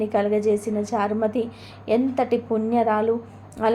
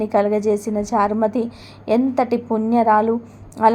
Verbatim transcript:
కలుగజేసిన చారుమతి ఎంతటి పుణ్యరాలు. అలా